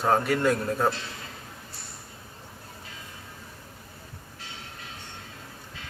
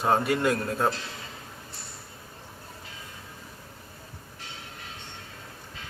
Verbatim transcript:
ฐานที่หนึ่งนะครับ